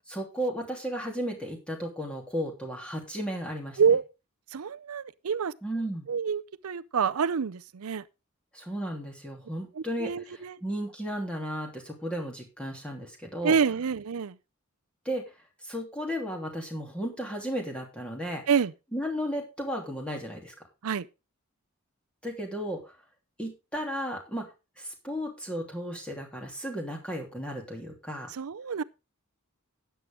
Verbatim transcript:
そこ、私が初めて行ったとこのコートははちめんありましたね。え、そんなに今そうんん。なに人気というか、あるんですね。そうなんですよ。ほんとにへえ。人気なんだなってそこでも実感したんですけええど。ええええ。で、そこでは私もほんと初めてだったので、ええ。なんのネットワークもないじゃないですか。はい。だけど、行ったら、ま、スポーツを通してだからすぐ仲良くなるというかそうな